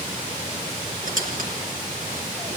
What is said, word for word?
(no speech)